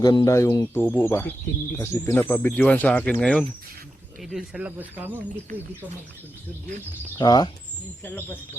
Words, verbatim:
Ganda yung tubo ba? Kasi pinapabidyohan sa akin ngayon. Eh doon sa labas ka mo, hindi pwede pa magsudsud yun. Ha? Doon sa labas ba?